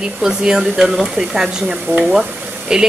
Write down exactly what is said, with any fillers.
E cozinhando e dando uma fritadinha boa. Ele